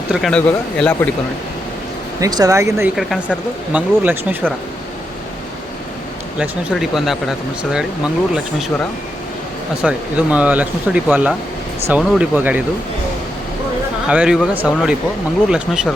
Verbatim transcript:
ಉತ್ತರ ಕನ್ನಡ ವಿಭಾಗ ಯಲ್ಲಾಪುರ ನೋಡಿ. ನೆಕ್ಸ್ಟ್ ಅದಾಗಿಂದ ಈ ಕಡೆ ಕಾಣಿಸ್ತಾ ಇರೋದು ಮಂಗಳೂರು ಲಕ್ಷ್ಮೇಶ್ವರ. ಲಕ್ಷ್ಮೇಶ್ವರ ಡಿಪೋ ಅಂತ ಆಪಡ ಗಾಡಿ ಮಂಗಳೂರು ಲಕ್ಷ್ಮೇಶ್ವರ ಸಾರಿ ಇದು ಮ ಲಕ್ಷ್ಮೇಶ್ವರ ಡಿಪೋ ಅಲ್ಲ, ಸವಣೂರು ಡಿಪೋ ಗಾಡಿ ಇದು. ಹಾವೇರಿ ವಿಭಾಗ ಸವಣೂರು ಡಿಪೋ ಮಂಗಳೂರು ಲಕ್ಷ್ಮೇಶ್ವರ.